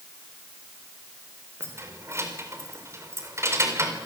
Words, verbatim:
(no speech)